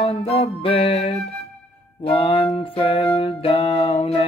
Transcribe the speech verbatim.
on the bed. One fell down